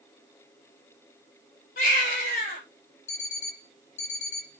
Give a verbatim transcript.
(no speech)